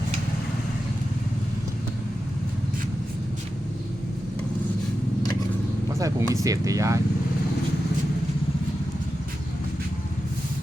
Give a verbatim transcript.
ว่าใส่ผงวิเศษแต่ยาย